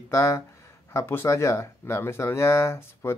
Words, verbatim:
kita hapus aja. Nah misalnya seperti